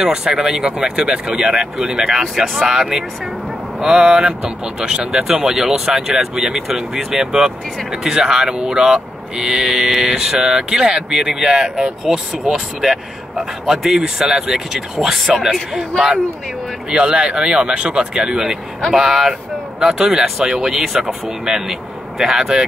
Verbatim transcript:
Magyarországra menjünk, akkor meg többet kell ugye repülni, meg át kell szárni. Uh, nem tudom pontosan, de tudom, hogy a Los Angelesből, ugye mit tőlünk Brisbaneből, tizenhárom óra, és uh, ki lehet bírni, ugye hosszú-hosszú, de a Davis-szel lehet, hogy egy kicsit hosszabb lesz. Bár, ja, le, ja, mert sokat kell ülni. Bár, de tudod, mi lesz a jó, hogy éjszaka fogunk menni. Tehát